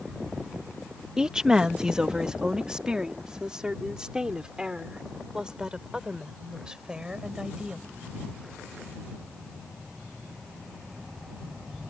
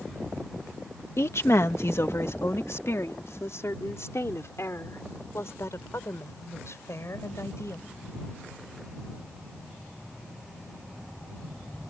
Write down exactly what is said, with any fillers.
Each man sees over his own experience a certain stain of error, whilst that of other men looks fair and ideal.